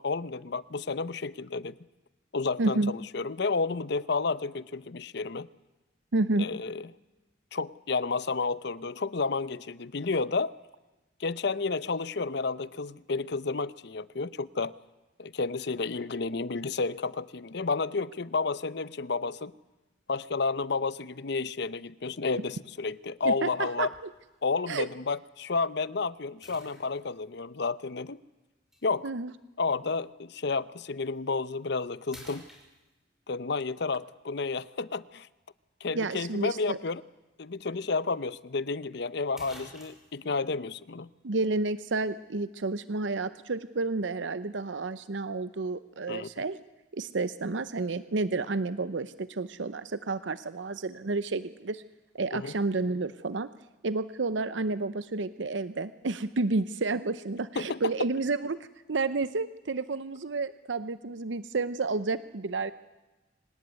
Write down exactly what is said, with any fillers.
Oğlum dedim bak bu sene bu şekilde dedim. Hı Uzaktan hı. çalışıyorum ve oğlumu defalarca götürdüm iş yerime. Hı hı. Ee, Çok yani masama oturdu. Çok zaman geçirdi. Biliyor da. Geçen yine çalışıyorum herhalde kız beni kızdırmak için yapıyor. Çok da kendisiyle ilgileneyim, bilgisayarı kapatayım diye. Bana diyor ki baba sen ne biçim babasın? Başkalarının babası gibi niye iş yerine gitmiyorsun? Evdesin sürekli. Allah Allah. Oğlum dedim bak şu an ben ne yapıyorum? Şu an ben para kazanıyorum zaten dedim. Hı Yok. hı. Orada şey yaptı sinirimi bozdu. Biraz da kızdım. Dedim lan yeter artık bu ne ya? Kendi Ya şimdi keyfime mi işte yapıyorum? Bir türlü şey yapamıyorsun. Dediğin gibi yani ev ahalisini ikna edemiyorsun bunu. geleneksel e, çalışma hayatı çocukların da herhalde daha aşina olduğu e, Hı. şey. İster istemez hani nedir anne baba işte çalışıyorlarsa kalkar sabah hazırlanır işe gidilir. E, Hı hı. akşam dönülür falan. E bakıyorlar anne baba sürekli evde bir bilgisayar başında. Böyle elimize vurup neredeyse telefonumuzu ve tabletimizi bilgisayarımızı alacak gibiler.